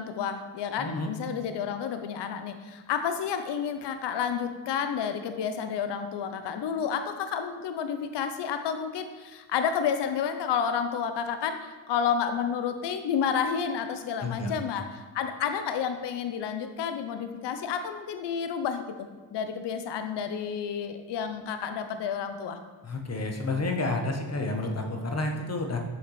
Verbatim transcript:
Tua, ya kan? Mhm. Misalnya udah jadi orang tua, udah punya anak nih. Apa sih yang ingin Kakak lanjutkan dari kebiasaan dari orang tua Kakak dulu? Atau Kakak mungkin modifikasi atau mungkin ada kebiasaan-kebiasaan kalau orang tua Kakak kan kalau nggak menuruti dimarahin atau segala macam. Nah, Iya. ad ada nggak yang pengen dilanjutkan, dimodifikasi atau mungkin dirubah gitu dari kebiasaan dari yang Kakak dapat dari orang tua? Oke, sebenarnya nggak ada sih, Kak, ya menurut aku, karena itu tuh udah